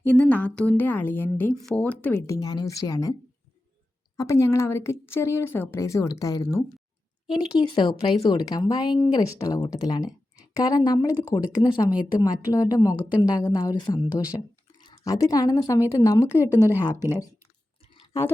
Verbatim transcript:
ഇന്ന് നാത്തൂൻ്റെ അളിയൻ്റെയും fourth wedding anniversary ആണ്. അപ്പം ഞങ്ങൾ അവർക്ക് ചെറിയൊരു സർപ്രൈസ് കൊടുത്തായിരുന്നു. എനിക്ക് ഈ സർപ്രൈസ് കൊടുക്കാൻ ഭയങ്കര ഇഷ്ടമുള്ള കൂട്ടത്തിലാണ്. കാരണം നമ്മളിത് കൊടുക്കുന്ന സമയത്ത് മറ്റുള്ളവരുടെ മുഖത്തുണ്ടാകുന്ന ആ ഒരു സന്തോഷം, അത് കാണുന്ന സമയത്ത് നമുക്ക് കിട്ടുന്നൊരു ഹാപ്പിനെസ്, അത്